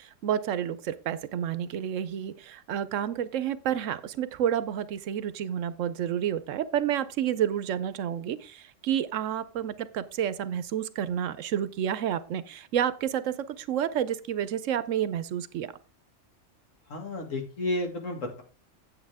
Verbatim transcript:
बहुत सारे लोग सिर्फ़ पैसे कमाने के लिए ही अ, काम करते हैं, पर हाँ, उसमें थोड़ा बहुत ही सही रुचि होना बहुत ज़रूरी होता है। पर मैं आपसे ये ज़रूर जानना चाहूँगी कि आप मतलब कब से ऐसा महसूस करना शुरू किया है आपने? या आपके साथ ऐसा कुछ हुआ था जिसकी वजह से आपने ये महसूस किया? हाँ, देखिए अगर मैं बता